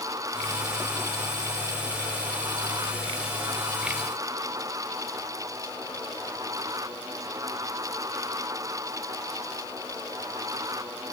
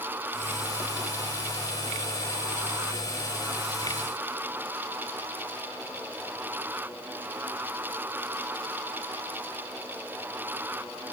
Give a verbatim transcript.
(no speech)